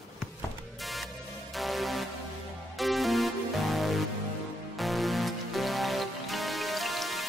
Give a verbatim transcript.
(no speech)